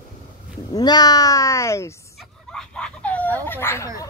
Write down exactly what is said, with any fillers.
Nice! That looks like it hurt.